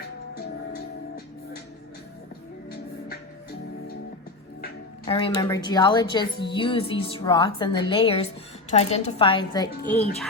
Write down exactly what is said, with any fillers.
And remember, geologists use these rocks and the layers to identify the age,